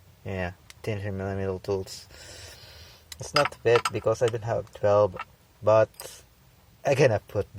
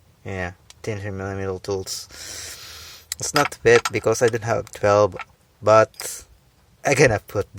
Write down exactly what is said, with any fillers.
Yeah, ten millimeter tools. It's not bad because I don't have twelve, but I'm gonna put